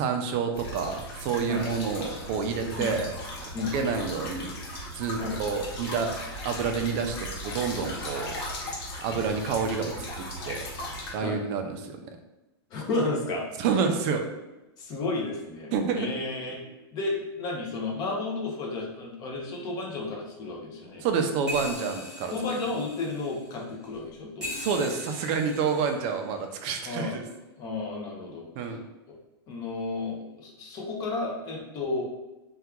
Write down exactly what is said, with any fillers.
山椒とかそういうものを入れて煮けないようにずっと煮だ油で煮出していくとどんどんこう油に香りが移っていってラー油になるんですよね。そうなんですか。そうなんですよ。すごいですね。えー、で何その麻婆豆腐はじゃああれでしょ、豆板醤から作るわけですよね。そうです、豆板醤から。豆板醤は売ってるのを買ってくるわけでしょ。そうです、さすがに豆板醤はまだ作ってないです。ああ、なるほど。うん、あのそこからえっと